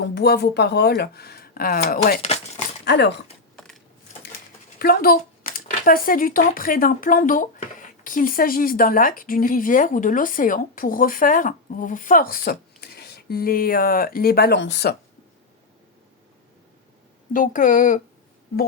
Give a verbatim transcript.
on boit vos paroles. Euh, ouais. Alors, plan d'eau. Passez du temps près d'un plan d'eau, qu'il s'agisse d'un lac, d'une rivière ou de l'océan, pour refaire vos forces, les, euh, les balances. Donc, euh, bon.